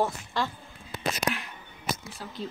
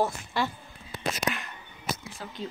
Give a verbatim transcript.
Ah, you're so cute.